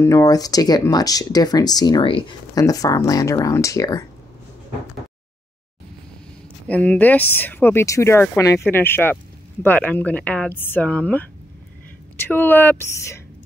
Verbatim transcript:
north to get much different scenery than the farmland around here. And this will be too dark when I finish up, but I'm going to add some tulips